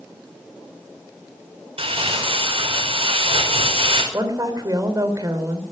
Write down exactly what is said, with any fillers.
What about real local?